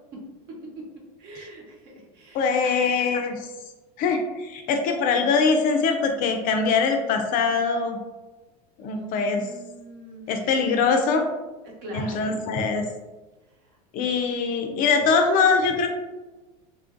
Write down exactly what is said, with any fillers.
Pues es que por algo dicen, ¿cierto? Que cambiar el pasado, mm, pues es peligroso. Eh, claro. Entonces, y, y de todos modos, yo creo